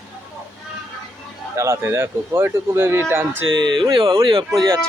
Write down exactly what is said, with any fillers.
চালাতে দেখো কয়টুকু বেবি টানছে। উড়ি বাবা উড়ি বাবা পড়ে যাচ্ছে।